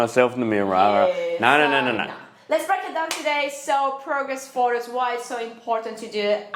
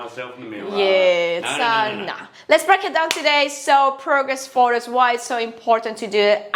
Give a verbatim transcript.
myself in the mirror. Yeah, no, no, no, no, no, no. Let's break it down today. So progress photos, why it's so important to do